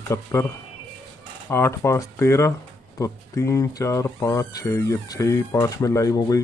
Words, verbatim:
इकहत्तर, आठ पाँच तेरह, तो तीन चार पाँच छः, ये छः पाँच में लाइव हो गई।